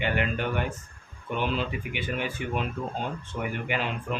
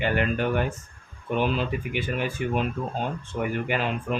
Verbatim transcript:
calendar guys. Chrome notification guys you want to on, so as you can on from